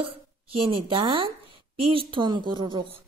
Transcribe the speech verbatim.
yeniden bir ton qururuq.